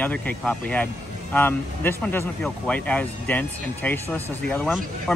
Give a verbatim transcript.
other cake pop we had. Um, this one doesn't feel quite as dense and tasteless as the other one. Or